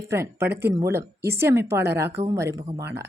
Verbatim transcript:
Friend படத்தின் மூலம் இசையமைப்பாளராகவும் அறிமுகமானார்.